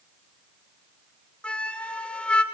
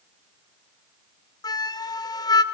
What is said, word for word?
(no speech)